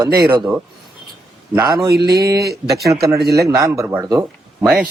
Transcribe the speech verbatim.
ಒಂದೇ ಇರೋದು, ನಾನು ಇಲ್ಲಿ ದಕ್ಷಿಣ ಕನ್ನಡ ಜಿಲ್ಲೆಗೆ ನಾನ್ ಬರಬಾರ್ದು, ಮಹೇಶ್